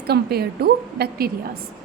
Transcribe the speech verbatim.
compared to bacteria.